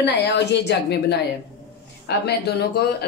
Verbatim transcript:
बनाया और ये जग में बनाया। अब मैं दोनों को